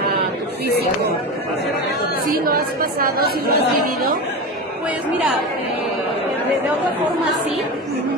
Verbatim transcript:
físico. ¿Sí lo has pasado? ¿Sí lo has vivido? Pues mira, eh, de, de otra forma sí.